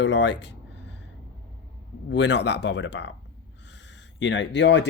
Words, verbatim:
like we're not that bothered about. You know, the idea